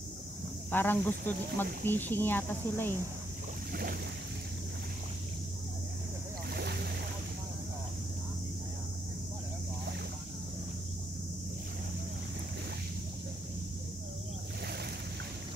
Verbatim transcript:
Parang gusto mag-fishing yata sila eh.